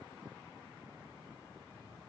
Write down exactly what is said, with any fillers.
(no speech)